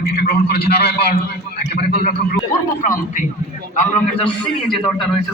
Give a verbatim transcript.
গ্রহণ করেছেন আরো একবার একেবারে গোলরক্ষক পূর্ব প্রান্তে লাল রঙের জার্সি নিয়ে যে দলটা রয়েছে